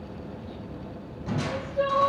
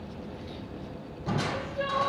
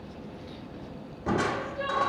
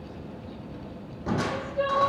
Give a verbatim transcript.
(no speech)